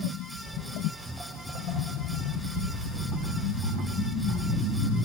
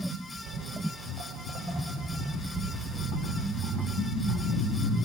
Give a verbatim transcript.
(no speech)